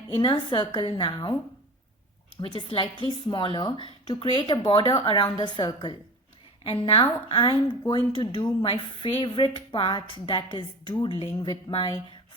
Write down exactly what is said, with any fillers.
inner circle now, which is slightly smaller, to create a border around the circle. And now I'm going to do my favorite part, that is doodling with my